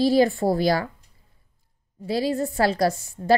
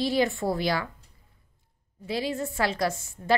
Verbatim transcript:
posterior fovea there is a sulcus that